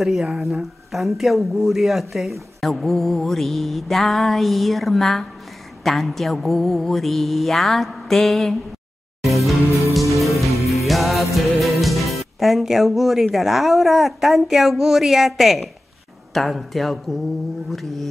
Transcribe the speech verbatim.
Adriana, tanti auguri a te. Auguri da Irma, tanti auguri a te. Auguri a te. Tanti auguri da Laura, tanti auguri a te. Tanti auguri.